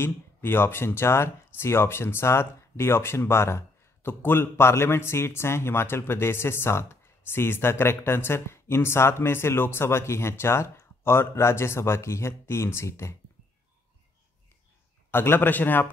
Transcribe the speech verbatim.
तीन, B option चार, C option सात, डी ऑप्शन बारह। तो कुल पार्लियामेंट सीट्स हैं हिमाचल प्रदेश से सात। सी इज द करेक्ट आंसर। इन सात में से लोकसभा की हैं चार और राज्यसभा की है तीन सीटें। अगला प्रश्न है आप